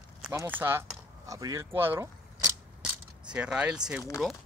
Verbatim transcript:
Vamos a abrir el cuadro, cerrar el seguro